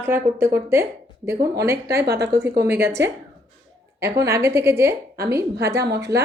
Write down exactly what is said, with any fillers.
নাড়াচাড়া করতে করতে দেখুন অনেকটাই বাঁধাকপি কমে গেছে। এখন আগে থেকে যে আমি ভাজা মশলা